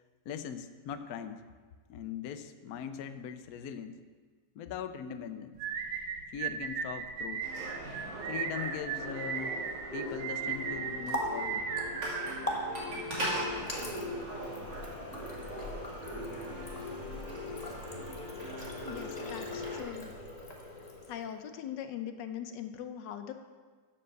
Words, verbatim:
lessons, not crimes. And this mindset builds resilience without independence. Fear can stop growth. Freedom gives um, people the strength to move forward. Yes, that's true. I also think the independence improve how the